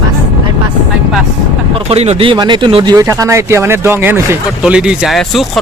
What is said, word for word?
Time পাছ। সৰি নদী মানে এইটো নদী হৈ থকা নাই, এতিয়া মানে দং হেন হৈছে। তলেদি যাই আছো